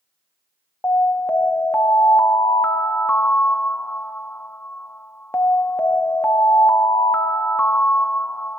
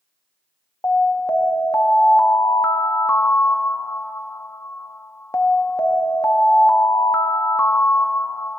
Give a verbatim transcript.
(no speech)